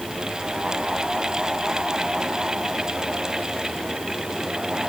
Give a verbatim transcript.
(no speech)